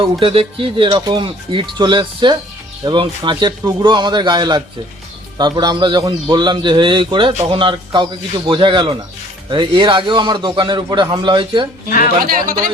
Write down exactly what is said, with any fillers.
উঠে দেখছি যে এরকম ইট চলে এসছে এবং কাঁচের টুকরো আমাদের গায়ে লাগছে। তারপরে আমরা যখন বললাম যে হে এই করে, তখন আর কাউকে কিছু বোঝা গেল না। এর আগেও আমার দোকানের উপরে হামলা হয়েছে, দোকান বন্ধ